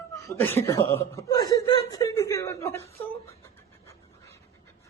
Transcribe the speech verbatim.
What the hell? Why did that technically look like so?